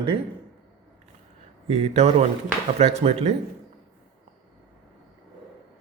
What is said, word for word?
అంటే ఈ టవర్ వన్కి అప్రాక్సిమేట్లీ